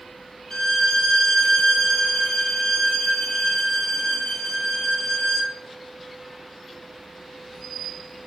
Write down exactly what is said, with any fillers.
(no speech)